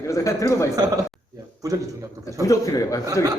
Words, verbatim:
그래서 그냥 들고만 있어요. 부적이 중요합니다. 부적 필요해요. 부적이.